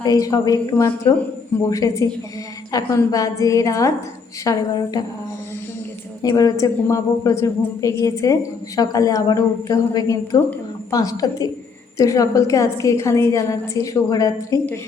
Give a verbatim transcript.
এই সবে একটু মাত্র বসেছি, এখন বাজে রাত সাড়ে বারোটা। এবার হচ্ছে ঘুমাবো, প্রচুর ঘুম পেয়ে গিয়েছে, সকালে আবারও উঠতে হবে কিন্তু পাঁচটাতে। তো সকলকে আজকে এখানেই জানাচ্ছি শুভরাত্রি।